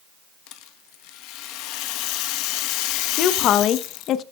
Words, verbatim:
Phew, Polly, it's